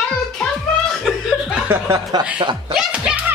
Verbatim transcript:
Camera! Yes, yes!